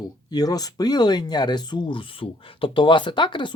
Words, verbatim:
і розпилення ресурсу. Тобто у вас і так ресурс